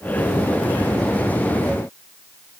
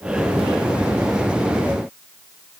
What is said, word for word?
(no speech)